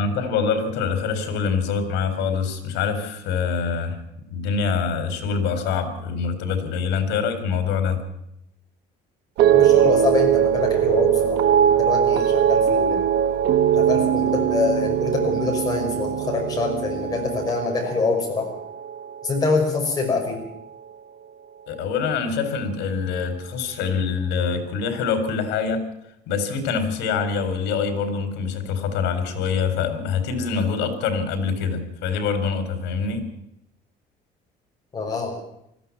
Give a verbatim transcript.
انا متابع والله الفترة الأخيرة الشغل مش ظابط معايا خالص، مش عارف آه، الدنيا الشغل بقى صعب، المرتبات قليلة. انت ايه رأيك في الموضوع ده؟ الشغل بقى صعب. انت مجالك ايه هو بصراحه؟ انت دلوقتي شغال في ال- شغال في كمبيوتر، يعني كليه الكمبيوتر ساينس وهتتخرج تشتغل في المجال ده، فده مجال حلو قوي بصراحه. بس انت ناوي تتخصص ايه بقى فيه؟ أولا أنا شايف إن التخصص ال- الكلية حلوة وكل حاجة، بس في تنافسية عالية، وال إيه آي برضه ممكن بيشكل خطر عليك شوية، فهتبذل مجهود أكتر من قبل كده، فدي برضه نقطة، فاهمني؟ اه.